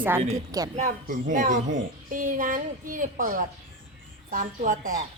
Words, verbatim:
สารทิศแก่นแล้วปีนั้นที่ได้เปิดสามตัวแตก